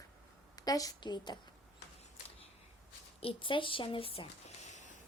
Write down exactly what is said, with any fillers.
теж в квітах. І це ще не все.